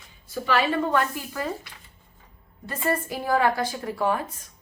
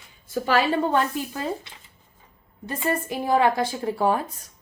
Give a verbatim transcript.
So pile number one, people, this is in your Akashic records.